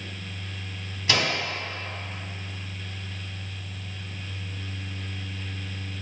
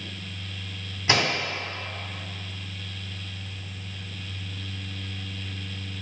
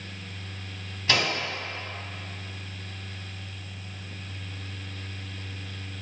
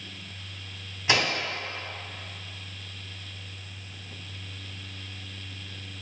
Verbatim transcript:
(no speech)